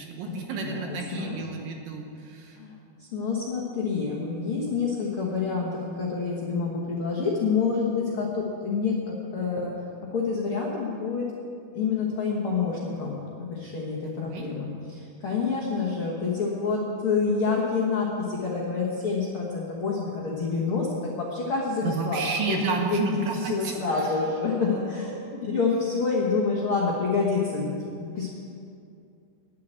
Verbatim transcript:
Вот я, наверно, так и имела в виду. Ну смотри, есть несколько вариантов, которые я тебе могу предложить. Может быть, кото не э, какой-то из вариантов будет именно твоим помощником в решении этой Окей. проблемы. Конечно же, вот эти вот э, яркие надписи, когда говорят семьдесят процентов, восемьдесят, когда девяносто, так вообще кажется Да бесплатно. вообще, да, нужно Выключить всё брать. сразу же. Берём всё и думаешь: "Ладно, пригодится". Бес